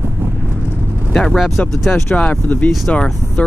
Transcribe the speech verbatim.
That wraps up the test drive for the V-Star thirty.